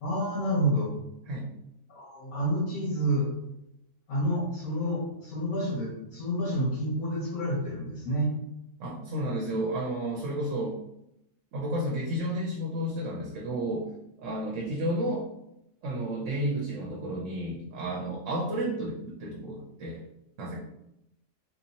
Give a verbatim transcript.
ああ、なるほど。はい。ああのチーズ、あの、その、その場所で、その場所の近郊で作られてるんですね。あ、そうなんですよ。あの、それこそ、まあ、僕はその劇場で仕事をしてたんですけど、あの、劇場の、あの、出入り口のところに、あの、アウトレットで売ってるところがあって、なぜか。